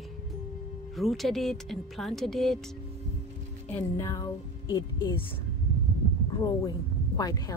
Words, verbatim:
rooted it and planted it, and now it is growing quite healthy.